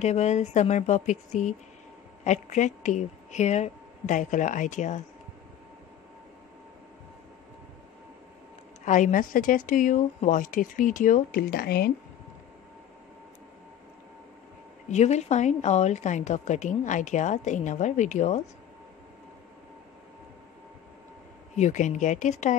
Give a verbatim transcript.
Portable Summer Bob Pixie attractive hair dye color ideas. I must suggest to you watch this video till the end. You will find all kinds of cutting ideas in our videos. You can get started